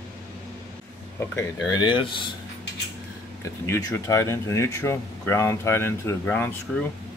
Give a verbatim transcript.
Okay, there it is. Get the neutral tied into neutral, ground tied into the ground screw.